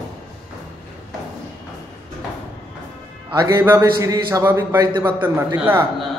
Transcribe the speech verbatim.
আগে এইভাবে সিঁড়ি স্বাভাবিক বাইতে পারতেন না, ঠিক না?